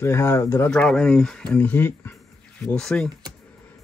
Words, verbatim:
Did I have, did I drop any, any heat? We'll see.